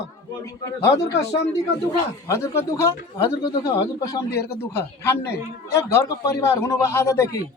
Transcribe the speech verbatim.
हजुरको सम्धिको दुःख, हजुरको दुःख, हजुरको दुःख, हजुरको सम्धिहरूको दुःख ठान्ने एक घरको परिवार हुनुभयो आजदेखि।